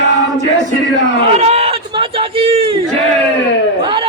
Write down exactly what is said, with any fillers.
जय श्री राम। भारत माता की जय।